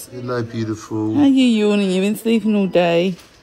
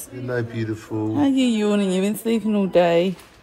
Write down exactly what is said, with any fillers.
Hello, beautiful. How are you yawning? You've been sleeping all day.